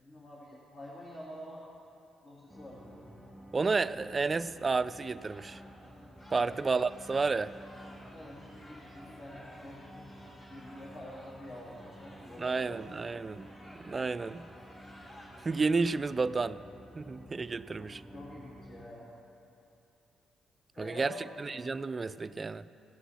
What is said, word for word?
Hayvan yamalama dosyası var. Onu Enes abisi getirmiş. Parti bağlantısı var ya. Evet, sen çok birbirine hayvanat yavrulatmak kullanıyor. Aynen, aynen. Aynen. Yeni işimiz Batuhan diye getirmiş. Çok ilginç ya. Bak E, gerçekten heyecanlı bir meslek yani.